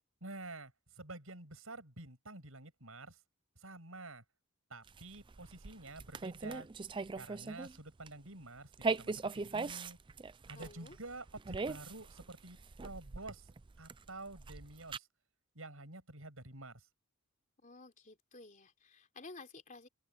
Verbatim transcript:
Nah, sebagian besar bintang di langit Mars sama, tapi posisinya berbeda. Just take it off for a second. Sudut pandang di Mars take this off your face. Yeah. Ada juga objek baru seperti Phobos atau Deimos yang hanya terlihat dari Mars. Oh gitu ya. Ada nggak sih rahasia